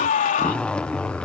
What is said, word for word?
(no speech)